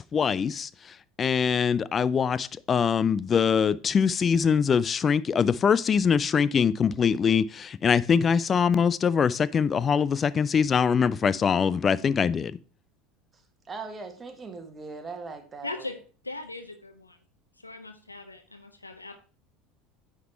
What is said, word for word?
twice. And I watched um, the two seasons of Shrink, uh, the first season of Shrinking completely, and I think I saw most of, or second, all of the second season. I don't remember if I saw all of it, but I think I did. Oh yeah, Shrinking is good. I like that That's one. a that is a good one. So I must have it. I must have Apple.